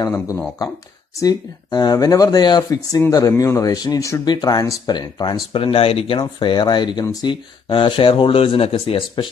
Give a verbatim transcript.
നമുക്ക് നോക്കാം. See, uh, whenever they are fixing the remuneration, it should be transparent. Transparent ആയിരിക്കണം, fair ആയിരിക്കണം. See, uh, shareholders in see, especially